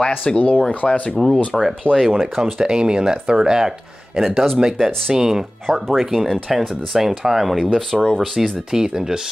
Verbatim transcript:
Classic lore and classic rules are at play when it comes to Amy in that third act, and it does make that scene heartbreaking and tense at the same time when he lifts her over, sees the teeth, and just